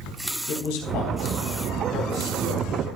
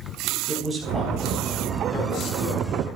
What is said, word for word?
It was fun.